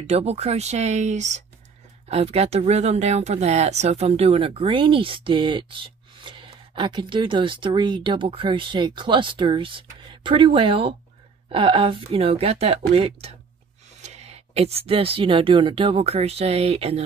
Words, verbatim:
double crochets. I've got the rhythm down for that. So if I'm doing a granny stitch, I can do those three double crochet clusters pretty well. Uh, I've, you know, got that licked. It's this, you know, doing a double crochet and then